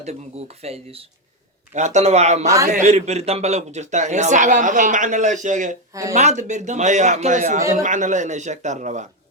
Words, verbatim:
haddana waa maanta beri beri dambe la ku jirtaa inaa hadal macna la sheegay maanta beri dambe wax kala soo macna la inay sheegtaan rabaa